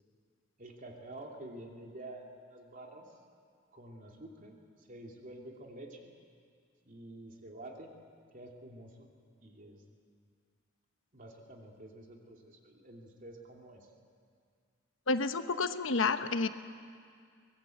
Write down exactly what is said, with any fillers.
El cacao que viene ya en unas barras con azúcar se disuelve con leche y se bate, queda espumoso y es básicamente ese es el proceso. ¿El, el de ustedes cómo es? Pues es un poco similar.